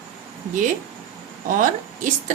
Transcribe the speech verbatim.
ये और इस तरह